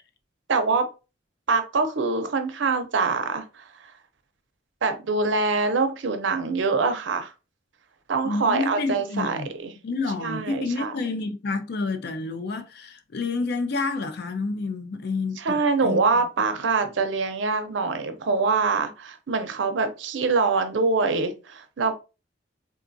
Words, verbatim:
แต่ว่าปั๊กก็คือค่อนข้างจะแบบดูแลโรคผิวหนังเยอะอะค่ะ ต้องอ๋อคอยเอาใจเป็นใส่นี่หรอใช่พี่ปิงไม่ใช่เคยมีปลั๊กเลยแต่รู้ว่าเลี้ยงยังยากเหรอคะน้องบิมไอ้ใช่ตัวหนูไอ้ว่าปั๊กอะจะเลี้ยงยากหน่อยเพราะว่าเหมือนเขาแบบขี้ร้อนด้วยแล้ว